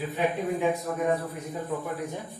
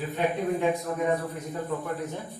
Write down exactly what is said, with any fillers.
refractive index वगैरह जो physical properties है